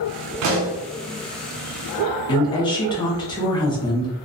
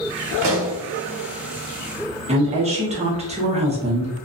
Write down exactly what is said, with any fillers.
And as she talked to her husband,